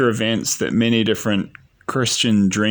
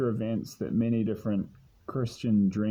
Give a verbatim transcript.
events that many different Christian dream